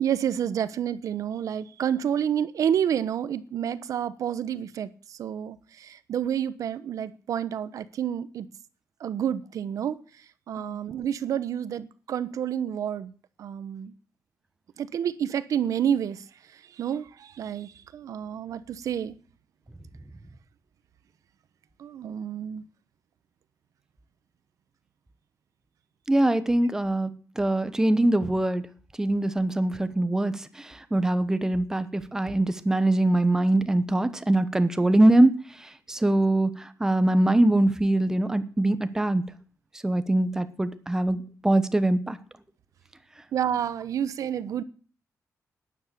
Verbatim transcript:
Yes, yes, yes, definitely. No, like controlling in any way, no, it makes a positive effect. So, the way you pe- like point out, I think it's a good thing. No, um, we should not use that controlling word. Um, that can be effect in many ways. No, like uh, what to say. Um, Yeah, I think uh, the changing the word, changing the some some certain words would have a greater impact if I am just managing my mind and thoughts and not controlling them. So uh, my mind won't feel you know at- being attacked. So I think that would have a positive impact. yeah, you saying a good